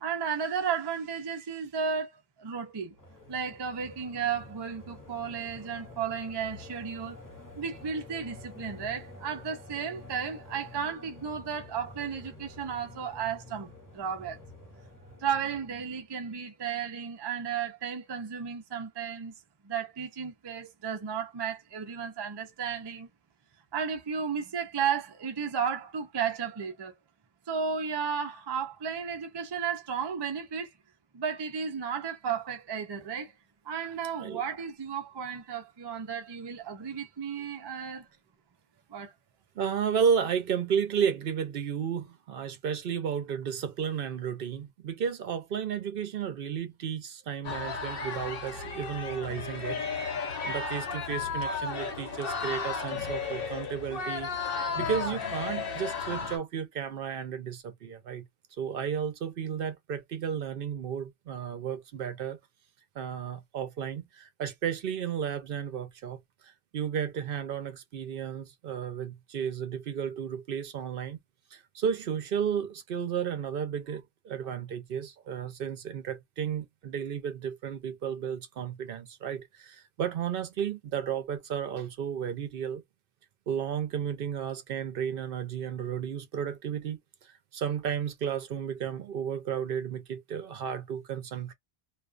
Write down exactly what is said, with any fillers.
And another advantages is that routine, like uh, waking up, going to college, and following a schedule, which builds the discipline, right? At the same time, I can't ignore that offline education also has some drawbacks. Traveling daily can be tiring and uh, time consuming sometimes. The teaching pace does not match everyone's understanding, and if you miss a class it is hard to catch up later. So yeah, offline education has strong benefits, but it is not a perfect either, right? And uh, I, what is your point of view on that? You will agree with me, uh, what? uh, well, I completely agree with you, uh, especially about the discipline and routine, because offline education really teaches time management without us even realizing it. The face-to-face connection with teachers create a sense of accountability because you can't just switch off your camera and disappear, right? So I also feel that practical learning more uh, works better uh, offline, especially in labs and workshop. You get a hand-on experience, uh, which is difficult to replace online. So social skills are another big advantages, uh, since interacting daily with different people builds confidence, right? But honestly, the drawbacks are also very real. Long commuting hours can drain energy and reduce productivity. Sometimes classroom become overcrowded, make it uh, hard to concentrate